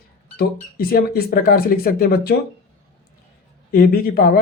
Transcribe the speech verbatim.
तो इसे हम इस प्रकार से लिख सकते हैं बच्चों, ए बी की पावर